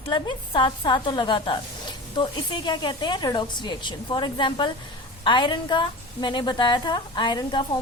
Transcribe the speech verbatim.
मतलब भी साथ साथ और लगातार, तो इसे क्या कहते हैं, redox reaction. For example iron का मैंने बताया था, आयरन का फॉर्म